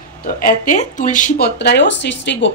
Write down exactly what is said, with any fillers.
তো এতে তুলসী পত্রায়ও শ্রী শ্রী